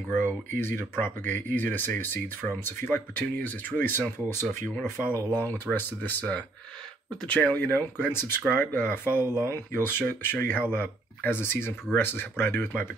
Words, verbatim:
grow, easy to propagate, easy to save seeds from. So if you like petunias, it's really simple. So if you want to follow along with the rest of this, uh, with the channel, you know, go ahead and subscribe, uh, follow along. You'll show, show you how the, as the season progresses, what I do with my petunias.